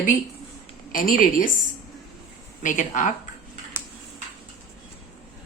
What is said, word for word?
be any radius, make an arc.